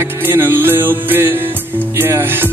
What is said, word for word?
in a little bit, yeah.